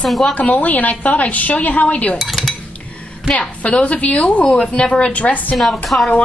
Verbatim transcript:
some guacamole, and I thought I'd show you how I do it. Now, for those of you who have never dressed an avocado